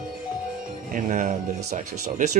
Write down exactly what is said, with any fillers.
in uh, this exercise. This